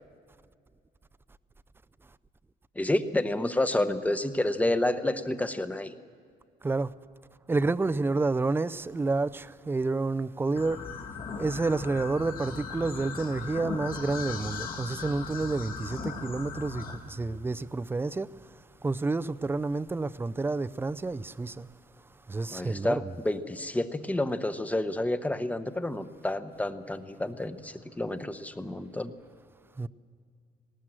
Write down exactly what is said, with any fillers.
Y sí, teníamos razón, entonces si quieres leer la, la explicación ahí. Claro. El Gran Colisionador de Hadrones, Large Hadron Collider, es el acelerador de partículas de alta energía más grande del mundo. Consiste en un túnel de veintisiete kilómetros de circunferencia construido subterráneamente en la frontera de Francia y Suiza. Entonces, ahí está, veintisiete kilómetros, o sea, yo sabía que era gigante, pero no tan, tan, tan gigante, veintisiete kilómetros es un montón.